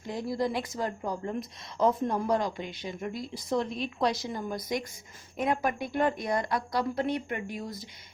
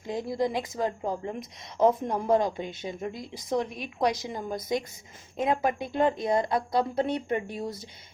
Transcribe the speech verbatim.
explain you the next word problems of number operation. So read question number six. In a particular year, a company produced